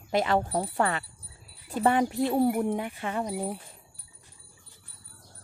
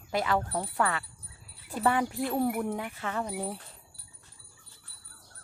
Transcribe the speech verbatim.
ไปเอาของฝากที่บ้านพี่อุ้มบุญนะคะวันนี้